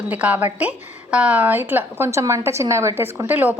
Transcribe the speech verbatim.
ఉంది కాబట్టి ఇట్లా కొంచెం మంట చిన్నగా పెట్టేసుకుంటే లోపల